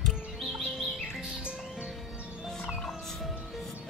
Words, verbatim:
(no speech)